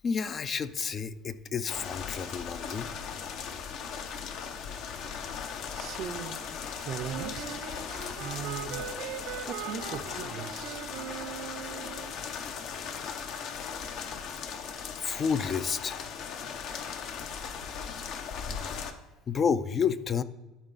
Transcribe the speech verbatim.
Yeah, I should say it is fun travel only. So, Kailash, mm, what makes it famous? Food list. Bro, you'll turn